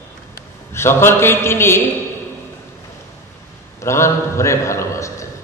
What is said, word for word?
সকলকেই তিনি প্রাণ ভরে ভালোবাসতেন।